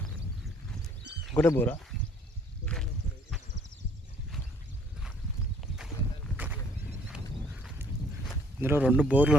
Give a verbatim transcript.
ଗୋଟେ ବୋରା ఇందులో రెండు బోర్లు